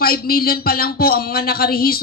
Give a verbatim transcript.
five million pa lang po ang mga nakarehistro